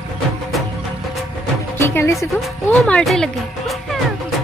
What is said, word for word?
ਕੀ ਕਹਿੰਦੇ ਸੀ ਤੂੰ? ਉਹ ਮਾਲਟੇ ਲੱਗੇ।